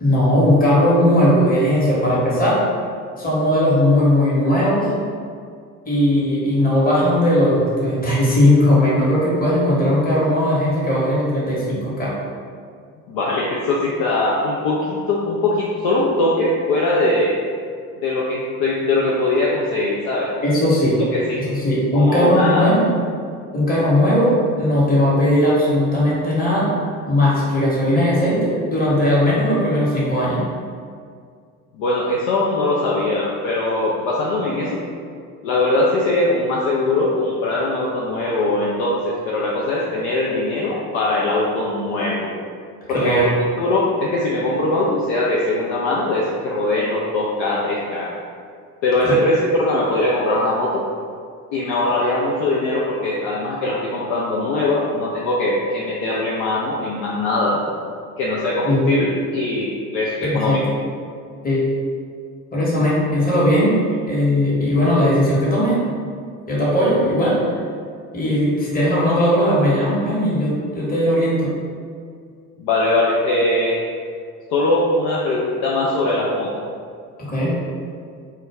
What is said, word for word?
No, un carro nuevo que es ese. Para empezar, son modelos muy, muy nuevos y, y no bajan de los treinta y cinco men. No creo que puedas encontrar un carro nuevo de estos que baje los treinta y cinco k. Vale, eso sí está un poquito, un poquito, solo un toque fuera de, de lo que estoy, de lo que podría conseguir, ¿sabes? Eso Un sí, eso toquecito. sí. Un Como carro una, nuevo, un carro nuevo no te va a pedir absolutamente nada más que gasolina y aceite durante al menos los primeros cinco años. bueno, eso no lo sabía, pero basándome en eso, la verdad sí sería como más seguro comprar un auto nuevo entonces, pero la cosa es tener el dinero para el auto nuevo. Porque lo Claro. más seguro es que si me compro un auto sea de segunda mano, de esos que rodeen los dos k tres k. Pero a ese precio creo que me podría comprar una moto y me ahorraría mucho dinero porque además que la estoy comprando nueva, no tengo que, que meterle mano en más nada que no sea Sí, combustible y es económico. exacto. Sí. Por eso, men, piénsalo bien. Eh, y bueno, la decisión que tomes, yo te apoyo igual. Y si tienes alguna otra duda, me llamas, men, y yo, yo te oriento. Vale, vale. Eh, solo una pregunta más sobre las motos. Ok.